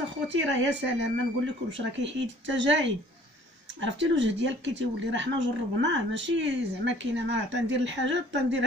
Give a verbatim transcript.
اخوتي راه يا سلام ما نقول لكمش راه كيحيد التجاعيد. عرفتي الوجه ديالك كيتولي راه حنا جربناه، ماشي زعما كاين انا تندير الحاجات تندير